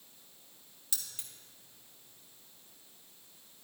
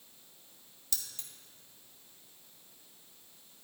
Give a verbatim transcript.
(no speech)